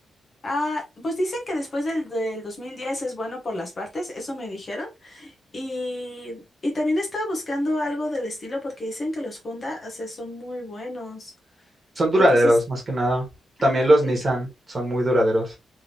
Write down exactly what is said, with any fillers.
Ah, pues dicen que después del, del dos mil diez es bueno por las partes, eso me dijeron. Y, y también estaba buscando algo del estilo porque dicen que los Honda, o sea, son muy buenos. Son duraderos, Entonces, más que nada. También los Nissan son muy duraderos.